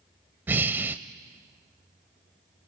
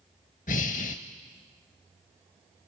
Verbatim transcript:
(no speech)